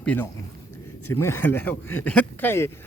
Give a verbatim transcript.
พี่น้องสิเมื่อแล้วเฮ็ดไข่